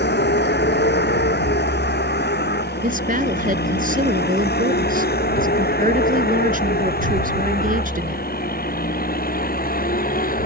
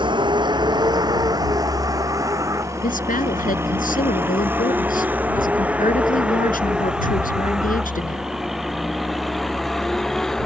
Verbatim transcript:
This battle had considerable importance, as a comparatively large number of troops were engaged in it.